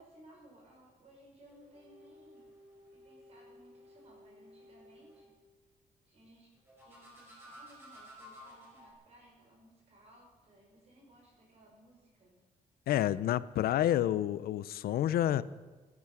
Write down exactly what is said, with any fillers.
assim na rua. Hoje em dia eu não tenho nem vivenciado muito isso não, mas antigamente tinha gente que ia na praia, aquela música alta, e você nem gosta daquela música. É, na praia o, o som já